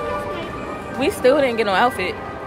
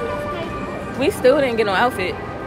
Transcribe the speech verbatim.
We still didn't get no outfit.